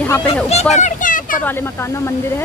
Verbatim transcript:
यहाँ पे है ऊपर ऊपर वाले मकान में मंदिर है।